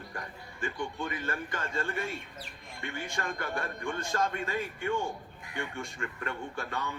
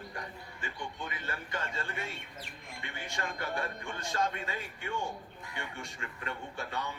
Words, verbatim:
देखो पूरी लंका जल गई, विभीषण का घर झुलसा भी नहीं। क्यों? क्योंकि उसमें प्रभु का नाम